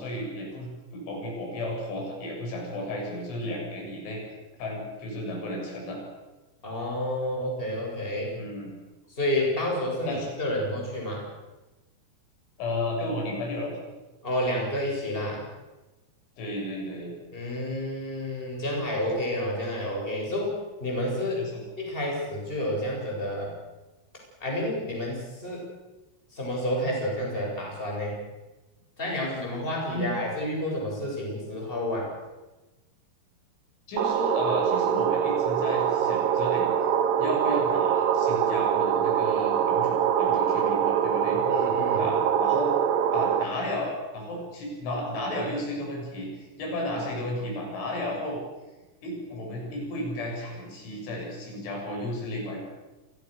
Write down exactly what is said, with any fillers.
所以也不我不我不要拖，也不想拖太久，就两年以内看就是能不能成了。哦，OK OK，嗯，所以到时候是你一个人过去吗？呃，跟我女朋友了。哦，两个一起啦。对对对。嗯，这样还 OK 啊，这样还 OK。So 你们是就是一开始就有这样子的，I mean 你们是什么时候开始有这样子的打算呢？在聊起什么话题呀、还是遇过什么事情之后啊？就是呃，其实我们一直在想着，哎，要不要拿新加坡的那个永久永久居民嘛，对不对？嗯嗯。啊，然后啊拿了，然后其拿拿了又是一个问题，要不要拿是一个问题嘛？拿了后，诶，我们应不应该长期在新加坡又是另外